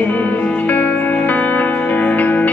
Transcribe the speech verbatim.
(no speech)